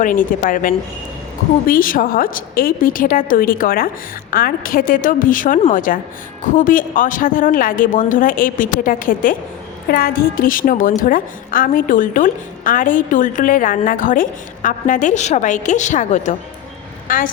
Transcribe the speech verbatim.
করে নিতে পারবেন। খুবই সহজ এই পিঠেটা তৈরি করা, আর খেতে তো ভীষণ মজা, খুবই অসাধারণ লাগে বন্ধুরা এই পিঠেটা খেতে। রাধে কৃষ্ণ বন্ধুরা, আমি টুলটুল, আর এই টুলটুলের রান্নাঘরে আপনাদের সবাইকে স্বাগত। আজ